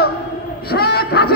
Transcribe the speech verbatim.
Sheikh